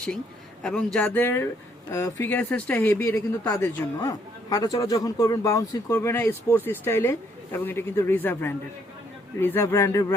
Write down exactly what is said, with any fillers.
এবং যাদের ফিগার সাইজটা হেভি এটা কিন্তু তাদের জন্য। হ্যাঁ, হাঁটাচলা যখন করবেন বাউন্সিং করবে না, স্পোর্টস স্টাইলে, এবং এটা কিন্তু রিজার্ভ ব্র্যান্ডের রিজার্ভ ব্র্যান্ডের